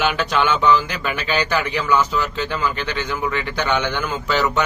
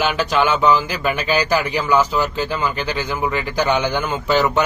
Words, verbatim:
అంటే చాలా బాగుంది. బెండకాయ అయితే అడిగాం లాస్ట్ వరకు అయితే మనకైతే రీజనబుల్ రేట్ అయితే రాలేదని ముప్పై రూపాయలు